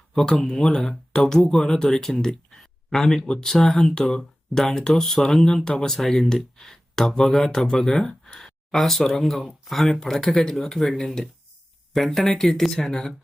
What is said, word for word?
ఒక మూల తవ్వుగోల దొరికింది. ఆమె ఉత్సాహంతో దానితో సొరంగం తవ్వసాగింది. తవ్వగా తవ్వగా ఆ సొరంగం ఆమె పడక గదిలోకి వెళ్ళింది. వెంటనే కీర్తిసేన